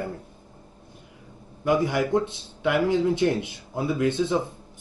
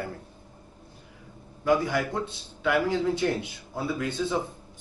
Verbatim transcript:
Timing. Now the High Court's timing has been changed on the basis of